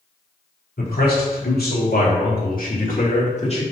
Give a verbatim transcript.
Pressed to do so by her uncle, she declared that she